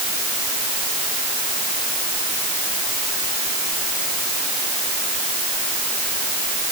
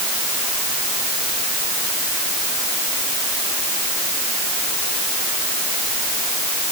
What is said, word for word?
(no speech)